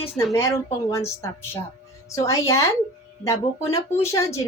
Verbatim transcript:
na meron pong one-stop shop. So, ayan, dabo ko na po siya.